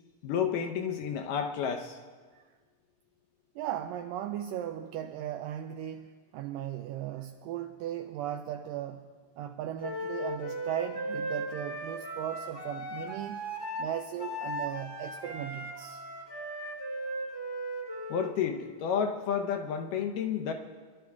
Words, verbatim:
Blow paintings in art class. Yeah, my mom is uh, would get uh, angry, and my uh, school day was that uh, uh, permanently understated with that uh, blue spots from many massive and uh, experiments. Worth it. Thought for that one painting that